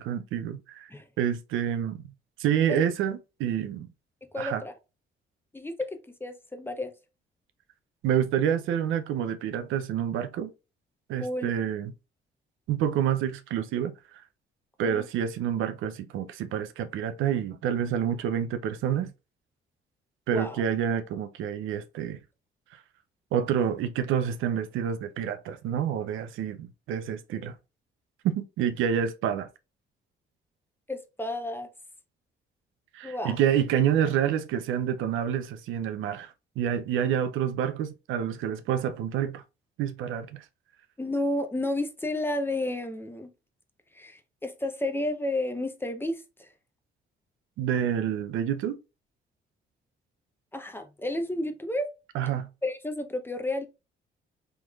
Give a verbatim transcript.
contigo. Este, sí, ¿Cuál, esa y, ¿Y cuál ajá, otra? Dijiste que quisieras hacer varias. me gustaría hacer una como de piratas en un barco, Cool. este, un poco más exclusiva, pero Ujú. sí haciendo un barco así como que sí parezca pirata y tal vez a lo mucho veinte personas, pero que Wow. haya como que ahí este otro y que todos estén vestidos de piratas, ¿no? O de así, de ese estilo. Y que haya espadas. Espadas. Y Wow. que y cañones reales que sean detonables así en el mar. Y, hay- y haya otros barcos a los que les puedas apuntar y pa, dispararles. ¿No, no viste la de mm, esta serie de míster Beast? Del, de YouTube. Ajá, él es un youtuber, Ajá. pero hizo su propio real.